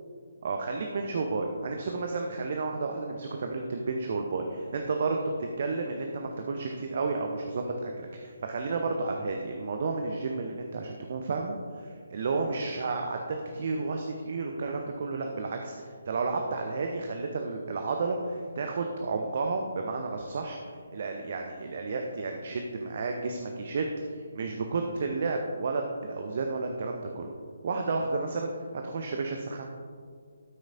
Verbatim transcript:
اه خليك بنش وباي. هنمسكه مثلا، خلينا واحده واحده نمسكه تمرينه البنش والباي. انت برضه بتتكلم ان انت ما بتاكلش كتير قوي او مش مظبط اكلك، فخلينا برضه على الهادي. الموضوع من الجيم اللي انت عشان تكون فاهمه اللي هو مش عدات كتير ووزن تقيل والكلام ده كله، لا بالعكس. انت لو لعبت على الهادي خليت العضله تاخد عمقها بمعنى اصح، يعني الالياف يعني تشد معاك، جسمك يشد، مش بكتر اللعب ولا الاوزان ولا الكلام ده كله. واحده واحده مثلا هتخش يا باشا تسخن